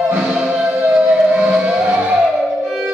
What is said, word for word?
(no speech)